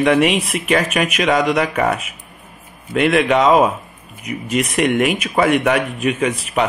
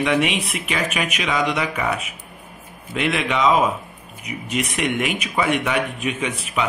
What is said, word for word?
Ainda nem sequer tinha tirado da caixa. Bem legal, ó. De, de excelente qualidade de dicas espaciais.